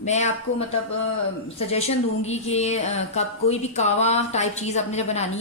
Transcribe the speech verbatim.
मैं आपको मतलब सजेशन दूंगी कि कब कोई भी कावा टाइप चीज आपने जब बनानी